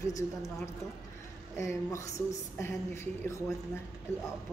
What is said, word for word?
الفيديو ده النهارده مخصوص اهني فيه اخواتنا الأقباط.